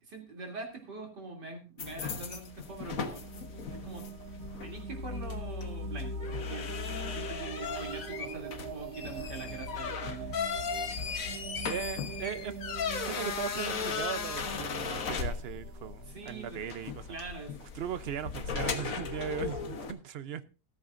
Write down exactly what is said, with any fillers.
De verdad este juego es como me han me han tratado este juego, pero como, es como tenéis que jugarlo blind. Porque esa cosa de este juego quita mucha la gracia. Eh, eh, es como que todo está complicado lo que hace el juego sí, en la tele y cosas. Claro, trucos que ya no funcionan en el día de hoy.